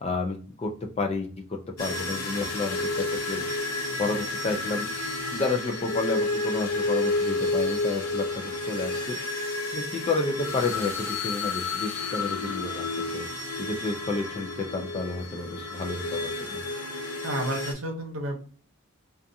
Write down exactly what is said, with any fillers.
আ আমি কি করতে পারি, কি করতে পারব না? এগুলো নিয়ে আসলে অনেকের কাছে আসলে পরামর্শ চাইছিলাম। যারা আসলে প্রপারলি আমাকে কোনো আসলে পরামর্শ দিতে পারেনি, তাই আসলে আপনার কাছে চলে আসছি। মানে কি করা যেতে পারে ভাই? একটা বিষয় না বেশ, বেশ কেন এরকমগুলো লাগতেছে। যদি একটু সলিউশন পেতাম তাহলে হয়তোবা বেশ ভালো হতো আমার জন্য। না, আমার কাছেও কিন্তু ব্যাপ